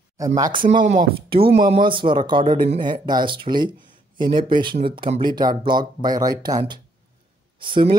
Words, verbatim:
A maximum of two murmurs were recorded in a diastole in a patient with complete heart block by right hand. Similar